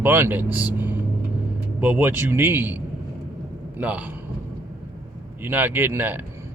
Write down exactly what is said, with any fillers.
abundance. But what you need, nah, you're not getting that.